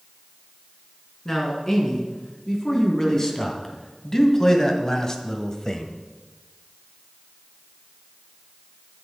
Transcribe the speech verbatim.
Now, Amy, before you really stop, do play that last little thing.